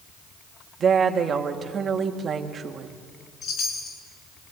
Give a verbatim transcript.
There they are eternally playing truant.